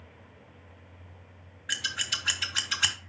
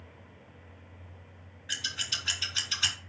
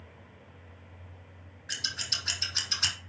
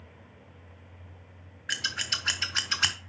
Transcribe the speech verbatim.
(no speech)